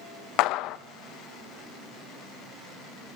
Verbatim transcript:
(no speech)